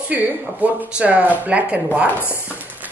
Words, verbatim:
two, I bought uh, black and whites.